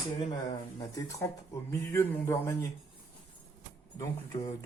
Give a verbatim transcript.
insérer ma, ma détrempe au milieu de mon beurre manié. Donc, de,